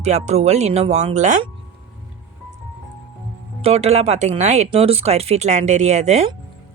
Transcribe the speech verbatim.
Approval இன்னும் வாங்கலை. டோட்டலாக பார்த்திங்கன்னா எட்நூறு ஸ்கொயர் ஃபீட் லேண்ட் ஏரியா இது.